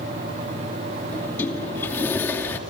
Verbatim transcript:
(no speech)